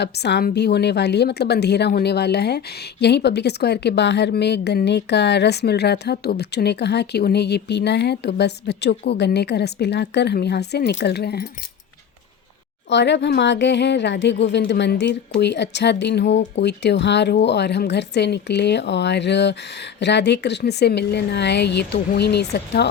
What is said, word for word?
अब शाम भी होने वाली है, मतलब अंधेरा होने वाला है। यहीं पब्लिक स्क्वायर के बाहर में गन्ने का रस मिल रहा था, तो बच्चों ने कहा कि उन्हें ये पीना है, तो बस बच्चों को गन्ने का रस पिलाकर हम यहाँ से निकल रहे हैं। और अब हम आ गए हैं राधे गोविंद मंदिर। कोई अच्छा दिन हो, कोई त्यौहार हो और हम घर से निकले और राधे कृष्ण से मिलने ना आए, ये तो हो ही नहीं सकता।